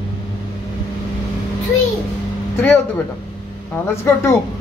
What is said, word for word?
Three. Three of the beta. Uh, let's go two.